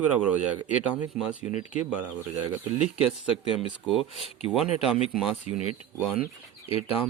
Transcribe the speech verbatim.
बराबर हो जाएगा, एटॉमिक मास यूनिट के बराबर हो जाएगा। तो लिख कह सकते हैं हम इसको कि one atomic mass unit one atomic